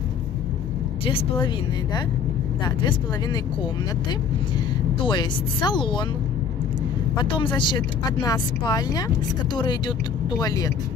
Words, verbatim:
Две с половиной, да? Да, две с половиной комнаты. То есть салон. Потом, значит, одна спальня, с которой идет туалет.